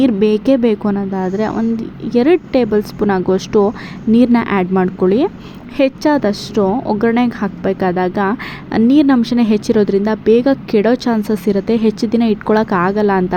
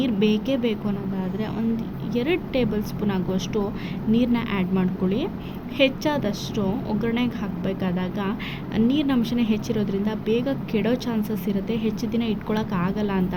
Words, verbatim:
ನೀರು ಬೇಕೇ ಬೇಕು ಅನ್ನೋದಾದರೆ ಒಂದು ಎರಡು ಟೇಬಲ್ ಸ್ಪೂನ್ ಆಗುವಷ್ಟು ನೀರನ್ನ ಆ್ಯಡ್ ಮಾಡ್ಕೊಳ್ಳಿ. ಹೆಚ್ಚಾದಷ್ಟು ಒಗ್ಗರಣೆಗೆ ಹಾಕಬೇಕಾದಾಗ ನೀರಿನ ಅಂಶನೇ ಹೆಚ್ಚಿರೋದ್ರಿಂದ ಬೇಗ ಕೆಡೋ ಚಾನ್ಸಸ್ ಇರುತ್ತೆ, ಹೆಚ್ಚು ದಿನ ಇಟ್ಕೊಳ್ಳೋಕೆ ಆಗಲ್ಲ ಅಂತ